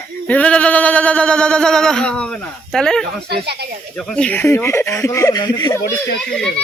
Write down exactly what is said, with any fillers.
তাহলে